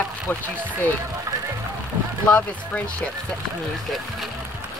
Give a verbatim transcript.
What you see. Love is friendship, such music.